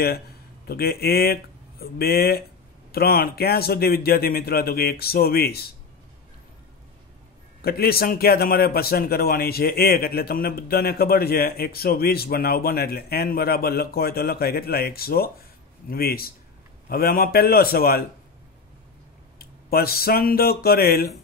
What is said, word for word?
तो कि एक बे त्रण क्या सुधी विद्यार्थी मित्र तो कि एक सौ वीस કેટલી સંખ્યા તમારે પસંદ કરવાની છે એક એટલે તમને બધાને ખબર છે એક સો વીસ બનાવ બને એટલે એન બરાબર લખો હોય તો લખાય કેટલા એક સો વીસ। હવે આમાં પહેલો સવાલ પસંદ કરેલ